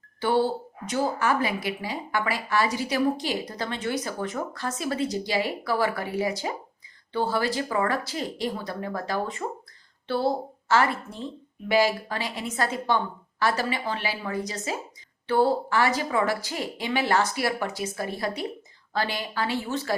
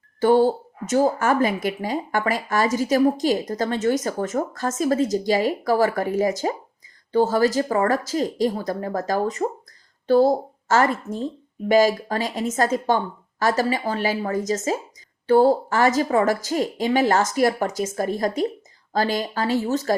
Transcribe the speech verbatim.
તો જો આ બ્લેન્કેટને આપણે આ જ રીતે મૂકીએ તો તમે જોઈ શકો છો ખાસી બધી જગ્યાએ કવર કરી લે છે. તો હવે જે પ્રોડક્ટ છે એ હું તમને બતાવું છું. તો આ રીતની બેગ અને એની સાથે પંપ આ તમને ઓનલાઈન મળી જશે. તો આ જે પ્રોડક્ટ છે એ મેં લાસ્ટ યર પરચેસ કરી હતી અને આને યુઝ કરી